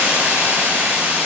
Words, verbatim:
(no speech)